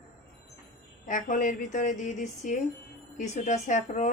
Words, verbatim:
এখন এর ভিতরে দিয়ে দিচ্ছি কিছুটা স্যাফরন,